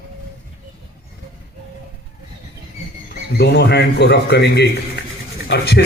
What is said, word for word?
दोनों हैंड को रफ करेंगे, अच्छे